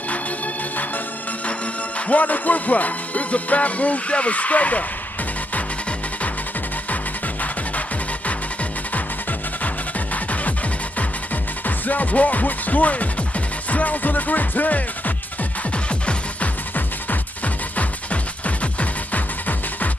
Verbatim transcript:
One grouper is a bamboo devastator. Sounds walk with scream. Sounds of the green team.